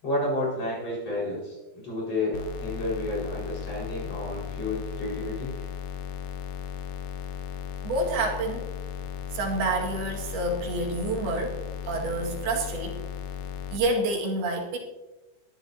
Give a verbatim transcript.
What about language barriers? Do they hinder real understanding or fuel creativity? Both happen. Some barriers uh, create humor, others frustrate, yet they invite pity.